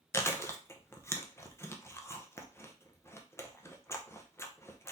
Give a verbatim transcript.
(no speech)